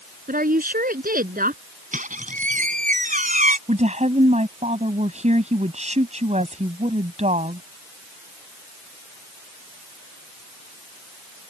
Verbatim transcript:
But are you sure it did, Doc? Would to heaven my father were here, he would shoot you as he would a dog.